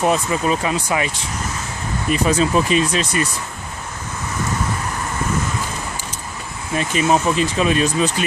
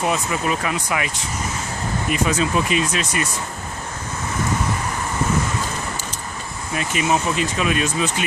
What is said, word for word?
fotos para colocar no site e fazer um pouquinho de exercício, né? Queimar um pouquinho de calorias. Os meus clientes